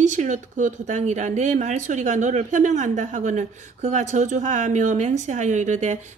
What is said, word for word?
진실로 그 도당이라 내 말소리가 너를 표명한다 하거늘 그가 저주하며 맹세하여 이르되